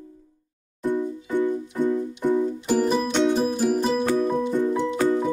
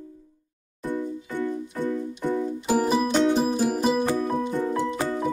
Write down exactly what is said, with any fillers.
(no speech)